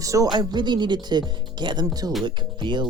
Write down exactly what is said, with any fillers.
So I really needed to get them to look real.